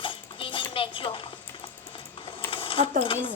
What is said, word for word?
Yenilmek yok. Hatta biz